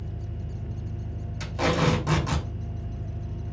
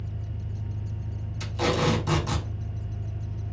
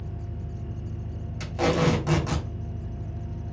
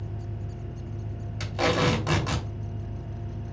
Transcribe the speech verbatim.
(no speech)